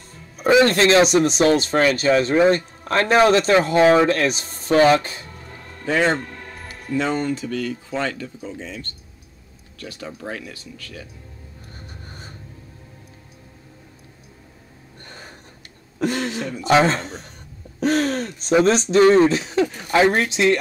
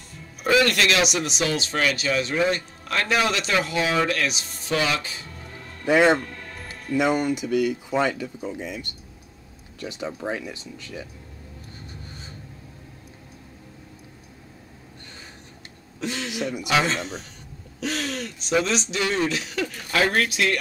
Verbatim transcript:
or anything else in the Souls franchise, really. I know that they're hard as fuck. They're known to be quite difficult games. Just our brightness and shit. Seventh remember. So this dude, I retweet.